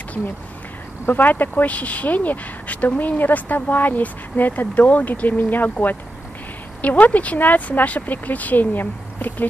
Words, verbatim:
близкими. Бывает такое ощущение, что мы не расставались на этот долгий для меня год. И вот начинается наше приключение. Приключение